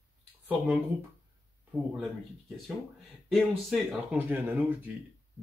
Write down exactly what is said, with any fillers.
forme un groupe pour la multiplication, et on sait, alors quand je dis un anneau, je dis